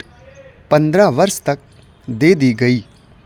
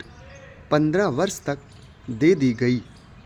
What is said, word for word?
पंद्रह वर्ष तक दे दी गई।